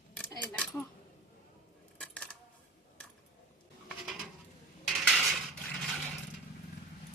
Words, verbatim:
এই দেখো